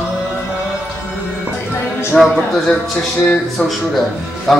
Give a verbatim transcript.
No, protože Češi jsou všude. Tam